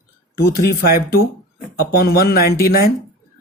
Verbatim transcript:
two three five two upon one ninety-nine